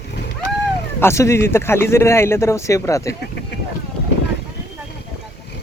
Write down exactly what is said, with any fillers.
असू दे, तिथं खाली जरी राहिलं तर सेफ राहते.